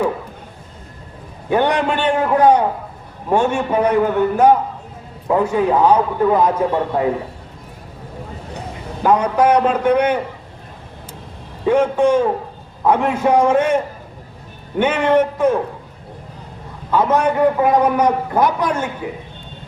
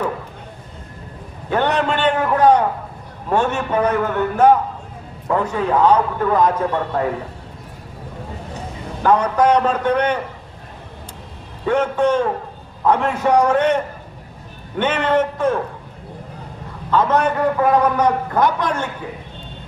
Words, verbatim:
ಎಲ್ಲ ಮೀಡಿಯಾಗಳು ಕೂಡ ಮೋದಿ ಪರ ಇರೋದ್ರಿಂದ ಬಹುಶಃ ಯಾವ ಕೃತಿಗಳು ಆಚೆ ಬರ್ತಾ ಇಲ್ಲ. ನಾವು ಒತ್ತಾಯ ಮಾಡ್ತೇವೆ, ಇವತ್ತು ಅಮಿತ್ ಶಾ ಅವರೇ, ನೀವಿವತ್ತು ಅಮಾಯಕರ ಪ್ರಾಣವನ್ನ ಕಾಪಾಡಲಿಕ್ಕೆ